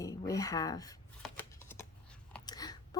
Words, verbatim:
we have